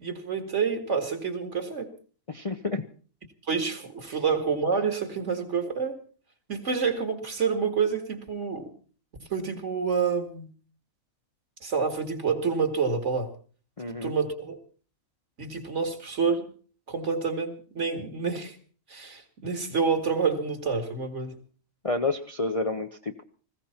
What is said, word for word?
e aproveitei, pá, saquei de um café. E depois fu- fui lá com o Mário, saquei mais um café. E depois já acabou por ser uma coisa que tipo. Foi tipo. ah, sei lá, foi tipo a turma toda para lá. Tipo, a Uhum. turma toda. E tipo, o nosso professor completamente nem, nem, nem se deu ao trabalho de notar. Foi uma coisa. Ah, nós professores eram muito tipo.